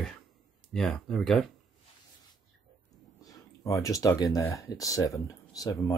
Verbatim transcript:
Yeah, there we go. Right, just dug in there. It's seven. Seven